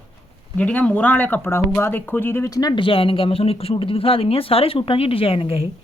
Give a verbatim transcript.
ਜਿਹੜੀਆਂ ਮੋਹਰਾਂ ਵਾਲਾ ਕੱਪੜਾ ਹੋਊਗਾ ਦੇਖੋ ਜੀ ਇਹਦੇ ਵਿੱਚ ਨਾ ਡਿਜ਼ਾਈਨਿੰਗ ਹੈ। ਮੈਂ ਤੁਹਾਨੂੰ ਇੱਕ ਸੂਟ ਦੀ ਦਿਖਾ ਦਿੰਦੀ ਹਾਂ, ਸਾਰੇ ਸੂਟਾਂ 'ਚ ਡਿਜ਼ਾਈਨਿੰਗ ਹੈ ਇਹ।